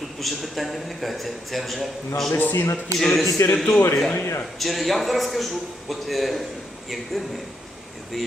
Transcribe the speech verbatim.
Дуже питання виникає, це, це вже ну, але всі на такій великій території. Ну, як? Через, я вам зараз скажу, от е, якби ми